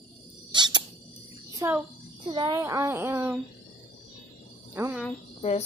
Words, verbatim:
So today I am, I don't know, this.